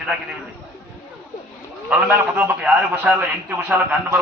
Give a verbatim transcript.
ಇದಾಗಿದೆ ಇಲ್ಲಿ. ಅಲ್ಲ ಮೇಲೆ ಕುತ್ಕೋಬೇಕು, ಯಾರು ಹುಷಾರಿಲ್ಲ, ಎಂಟು ಹುಷಾರಿಲ್ಲ, ಗಂಡು